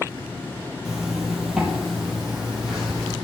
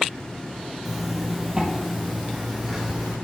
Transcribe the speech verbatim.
(no speech)